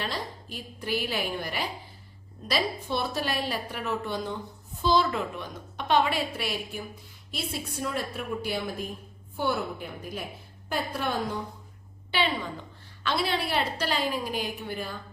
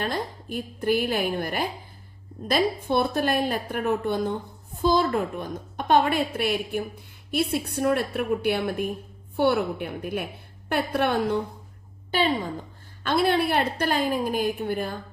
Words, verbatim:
ഈ three line വരെ. Then fourth ലൈനിൽ എത്ര ഡോട്ട് വന്നു? ഫോർ ഡോട്ട് വന്നു. അപ്പൊ അവിടെ എത്രയായിരിക്കും? ഈ സിക്സിനോട് എത്ര കൂട്ടിയാൽ മതി? ഫോർ കൂട്ടിയാൽ മതി അല്ലേ? അപ്പൊ എത്ര വന്നു? ടെൻ വന്നു. അങ്ങനെയാണെങ്കിൽ അടുത്ത ലൈൻ എങ്ങനെയായിരിക്കും വരിക?